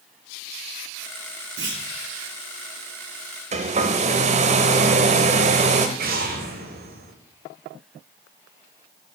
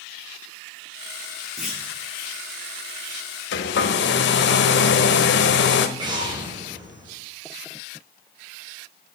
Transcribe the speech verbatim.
(no speech)